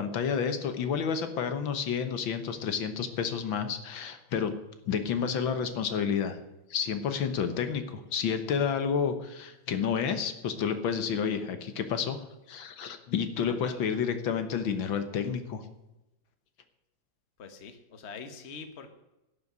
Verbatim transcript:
pantalla de esto, igual ibas a pagar unos cien, doscientos, trescientos pesos más, pero ¿de quién va a ser la responsabilidad? cien por ciento del técnico. Si él te da algo que no es, pues tú le puedes decir, oye, ¿aquí qué pasó? Y tú le puedes pedir directamente el dinero al técnico. Pues sí, o sea, ahí sí, por-